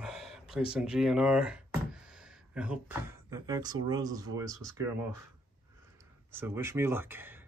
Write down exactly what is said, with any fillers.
play some G N R. I hope that Axl Rose's voice will scare him off. So wish me luck.